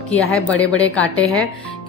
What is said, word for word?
किया है, बड़े बड़े काटे हैं